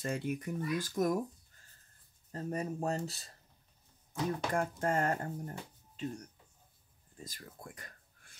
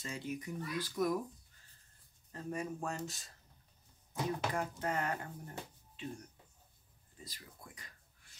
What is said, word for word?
that you can use glue. And then once you've got that, I'm going to do this real quick.